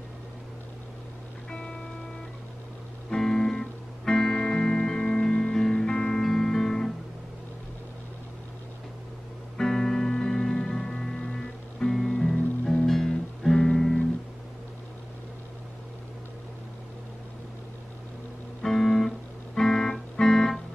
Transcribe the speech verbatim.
(no speech)